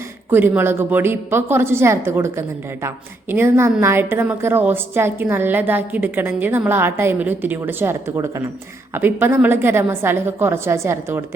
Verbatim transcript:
കുരുമുളക് പൊടി ഇപ്പോൾ കുറച്ച് ചേർത്ത് കൊടുക്കുന്നുണ്ട് കേട്ടോ. ഇനി അത് നന്നായിട്ട് നമുക്ക് റോസ്റ്റാക്കി നല്ല ഇതാക്കി എടുക്കണമെങ്കിൽ നമ്മൾ ആ ടൈമിൽ ഒത്തിരി കൂടി ചേർത്ത് കൊടുക്കണം. അപ്പോൾ ഇപ്പം നമ്മൾ ഗരം മസാലയൊക്കെ കുറച്ചാണ് ചേർത്ത് കൊടുത്തത്.